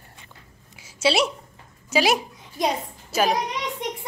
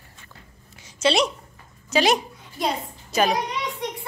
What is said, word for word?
चले चले यस चलो।